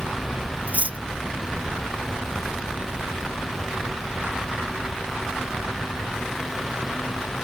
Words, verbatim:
(no speech)